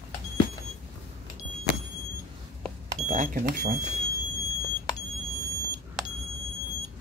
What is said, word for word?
The back and the front.